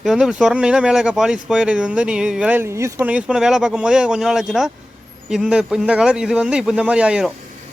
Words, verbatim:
இது வந்து இப்படி சொரண்டிங்கன்னா மேலே இருக்க பாலிஷ் போயிடும். இது வந்து நீ வேலை யூஸ் பண்ண யூஸ் பண்ண வேலை பார்க்கும் போதே கொஞ்ச நாள் ஆச்சுன்னா இந்த இந்த கலர் இது வந்து இப்போ இந்த மாதிரி ஆயிரும்.